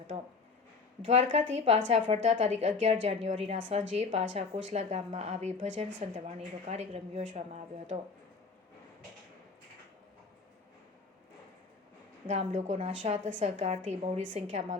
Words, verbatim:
હતો. દ્વારકાથી પાછા ફરતા તારીખ અગિયાર જાન્યુઆરીના સાંજે પાછા કોચલા ગામમાં આવી ભજન સંતવાણીનો કાર્યક્રમ યોજવામાં આવ્યો હતો. ગામ લોકોના સાથ સહકારથી બહોળી સંખ્યામાં